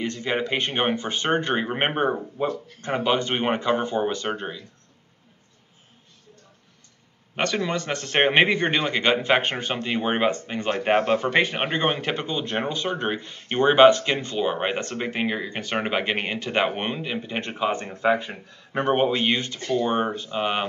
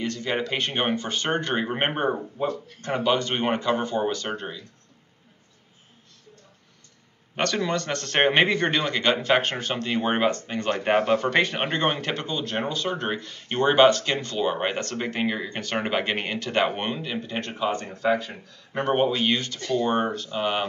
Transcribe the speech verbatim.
is if you had a patient going for surgery, remember what kind of bugs do we want to cover for with surgery? Not Pseudomonas necessarily. Maybe if you're doing like a gut infection or something, you worry about things like that. But for a patient undergoing typical general surgery, you worry about skin flora, right? That's the big thing you're, you're concerned about getting into that wound and potentially causing infection. Remember what we used for um,